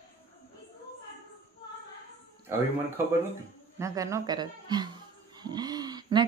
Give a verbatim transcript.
હવે મને ખબર નહોતી નકર ન કરે